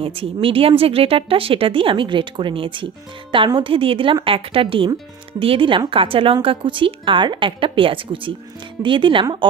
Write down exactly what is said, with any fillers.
নিয়েছি। মিডিয়াম যে গ্রেটারটা সেটা দিয়ে আমি গ্রেট করে নিয়েছি। তার মধ্যে দিয়ে দিলাম একটা ডিম, দিয়ে দিলাম কাঁচা লঙ্কা কুচি আর একটা পেঁয়াজ কুচি, দিয়ে দিলাম